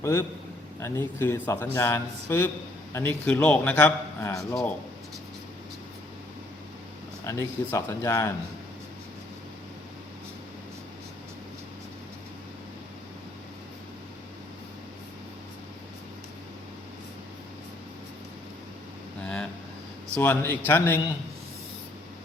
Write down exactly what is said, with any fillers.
ปึ๊บอันนี้คือสอบสัญญาณปึ๊บอันนี้คือโลกนะครับอ่าโลกอันนี้คือสอบสัญญาณนะฮะส่วนอีกชั้นหนึ่ง